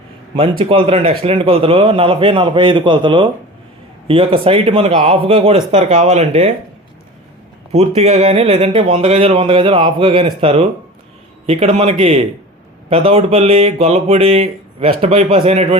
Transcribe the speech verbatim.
మంచి కొలతలు అండి, ఎక్సలెంట్ కొలతలు, నలభై నలభై ఐదు కొలతలు. ఈ యొక్క సైట్ మనకు ఆఫ్గా కూడా ఇస్తారు కావాలంటే, పూర్తిగా కానీ లేదంటే వంద గజాలు వంద గజాలు ఆఫ్గా కానీ ఇస్తారు. ఇక్కడ మనకి పెదవుటిపల్లి, గొల్లపూడి, వెస్ట్ బైపాస్ అయినటువంటి